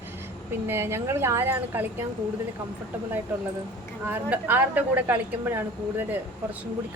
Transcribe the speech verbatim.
പിന്നെ ഞങ്ങളിൽ ആരാണ് കളിക്കാൻ കൂടുതൽ കംഫർട്ടബിൾ ആയിട്ടുള്ളത്? ആരുടെ ആരുടെ കൂടെ കളിക്കുമ്പോഴാണ് കൂടുതൽ കുറച്ചും കൂടി